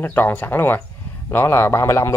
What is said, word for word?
nó tròn sẵn luôn rồi, nó là ba mươi lăm luôn.